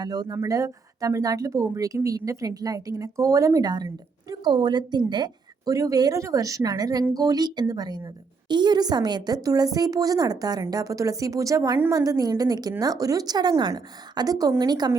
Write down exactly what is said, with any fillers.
Hello നമ്മൾ തമിഴ്നാട്ടിൽ പോകുമ്പോഴേക്കും വീടിൻ്റെ ഫ്രണ്ടിലായിട്ട് ഇങ്ങനെ കോലം ഇടാറുണ്ട്. ഒരു കോലത്തിൻ്റെ ഒരു വേറൊരു വെർഷനാണ് രംഗോലി എന്ന് പറയുന്നത്. ഈ ഒരു സമയത്ത് തുളസി പൂജ നടത്താറുണ്ട്. അപ്പോൾ തുളസി പൂജ വൺ മന്ത് നീണ്ടു നിൽക്കുന്ന ഒരു ചടങ്ങാണ്. അത് കൊങ്ങിണി കമ്മ്യൂണിറ്റി